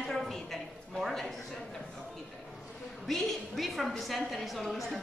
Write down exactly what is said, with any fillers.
Center of Italy, more or less center of Italy. B, B from the center is always the